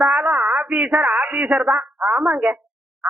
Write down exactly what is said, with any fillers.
Officer officer தான். ஆமாங்க,